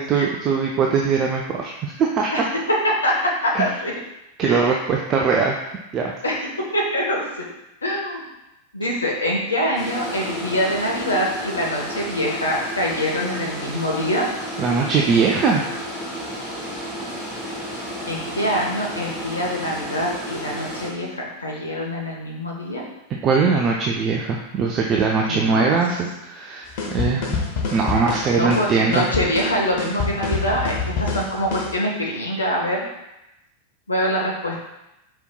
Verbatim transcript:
tu, tu hipótesis era mejor Sí. que la respuesta real. Ya. Sí. Dice, ¿en qué año el día de Navidad y la noche vieja cayeron en el mismo día? La noche vieja. ¿En qué año el día de Navidad y la noche vieja cayeron en el mismo día? ¿Cuál es la noche vieja? Yo sé que la noche nueva. Eh, no, no sé, no, no pues, entiendo. Noche vieja es lo mismo que Navidad. Estas son como cuestiones gringas. A ver, voy a ver la respuesta.